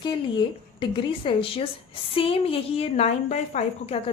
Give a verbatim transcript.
के लिए degree Celsius same यही है, नाइन बाई फाइव को क्या कर